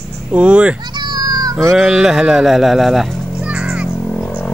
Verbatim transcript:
Wih. Lah lah lah lah lah.